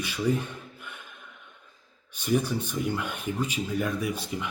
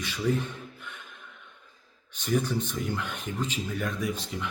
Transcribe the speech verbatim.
йшли світлим своїм єбучим мільярдерським